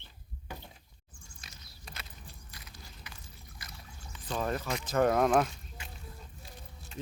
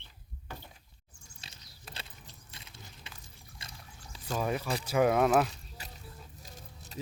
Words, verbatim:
Sahayı kaçıyor ana.